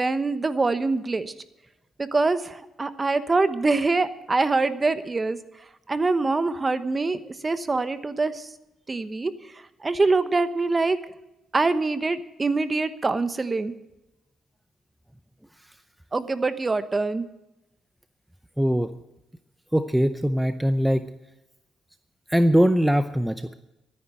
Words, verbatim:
then the volume glitched because I, I thought they I hurt their ears, and my mom heard me say sorry to the s- T V, and she looked at me like I needed immediate counseling. Okay, but your turn. Oh, okay. So my turn. Like, and don't laugh too much. Okay.